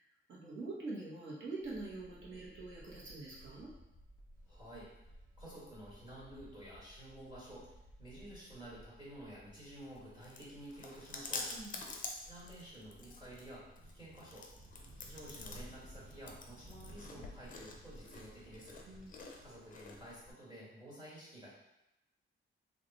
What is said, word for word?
あの、ノートにはどういった内容をまとめると役立つんですか？はい。家族の避難ルートや集合場所、目印となる建物や道順を具体的に記録しましょう。うん。避難練習の振り返りや危険箇所、非常時の連絡先や持ち物リストも書いておくと実用的です。うん。家族で見返すことで防災意識が